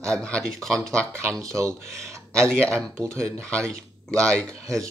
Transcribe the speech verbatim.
um, had his contract cancelled. Elliot Embleton had his like his